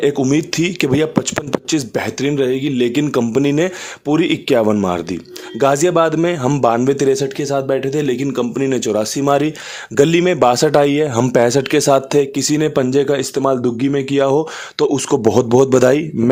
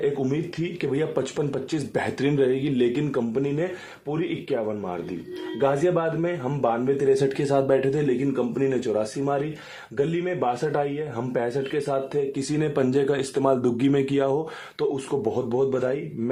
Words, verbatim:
एक उम्मीद थी कि भैया पचपन पच्चीस बेहतरीन रहेगी, लेकिन कंपनी ने पूरी इक्यावन मार दी। गाज़ियाबाद में हम बानवे तिरसठ के साथ बैठे थे, लेकिन कंपनी ने चौरासी मारी। गली में बासठ आई है, हम पैंसठ के साथ थे। किसी ने पंजे का इस्तेमाल दुग्गी में किया हो तो उसको बहुत बहुत बधाई।